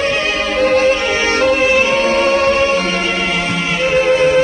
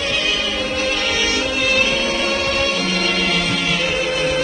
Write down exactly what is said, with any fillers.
(no speech)